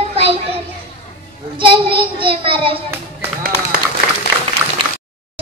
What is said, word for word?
Jai Hind, Jai Maharashtra.